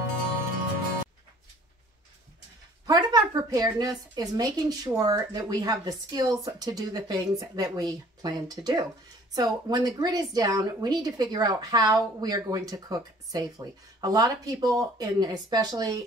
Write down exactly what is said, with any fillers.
Part of our preparedness is making sure that we have the skills to do the things that we plan to do. So when the grid is down, we need to figure out how we are going to cook safely. A lot of people, in, especially